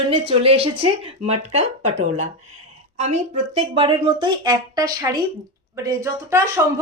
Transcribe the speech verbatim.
চলে এসেছে মটকা পটোলা। আমি প্রত্যেকবারের মতোই একটা শাড়ি মানে যতটা সম্ভব